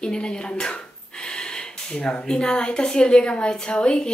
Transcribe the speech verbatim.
Y Nela llorando. Y nada, y nada, este ha sido el día que hemos estado hoy. Que